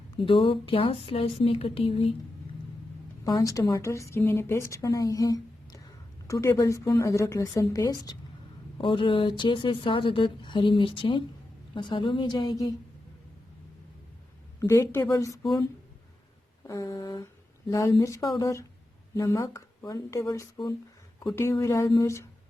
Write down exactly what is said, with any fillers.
दो प्याज स्लाइस में कटी हुई, पांच टमाटर इसकी मैंने पेस्ट बनाई है, टू टेबलस्पून अदरक लहसुन पेस्ट और छः से सात अदद हरी मिर्चें मसालों में जाएगी, डेढ़ टेबलस्पून लाल मिर्च पाउडर, नमक वन टेबलस्पून, कुटी हुई लाल मिर्च